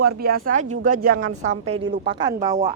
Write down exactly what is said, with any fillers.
Luar biasa juga jangan sampai dilupakan bahwa